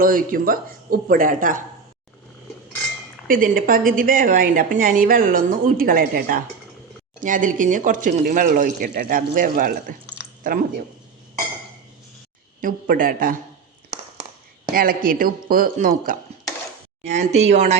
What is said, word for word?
ഒഴിക്കുമ്പോൾ ഉപ്പിടാം കേട്ടോ. അപ്പം ഇതിൻ്റെ പകുതി വേവായിട്ടുണ്ട്. അപ്പം ഞാൻ ഈ വെള്ളം ഒന്ന് ഊറ്റിക്കളയട്ടെ കേട്ടോ. ഞാൻ അതിലേക്ക് ഇനി കുറച്ചും കൂടി വെള്ളം ഒഴിക്കട്ടെ കേട്ടോ. അത് വേവാനുള്ളത് ഇത്ര മതിയാവും. ഉപ്പിടാം കേട്ടോ. ഇളക്കിയിട്ട് ഉപ്പ് നോക്കാം. ഞാൻ തീ ഓണാക്കി